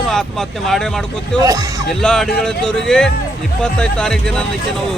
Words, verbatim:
ಆತ್ಮಹತ್ಯೆ ಮಾಡೇ ಮಾಡ್ಕೋತೀವಿ. ಎಲ್ಲ ಅಡಿಗಳಿದ್ದವರಿಗೆ ಇಪ್ಪತ್ತೈದು ತಾರೀಕು ದಿನ ನಾವು